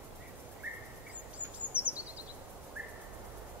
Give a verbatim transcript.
(no speech)